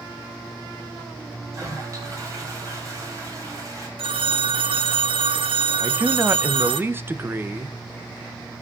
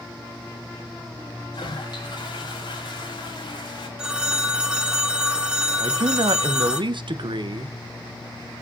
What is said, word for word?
I do not in the least agree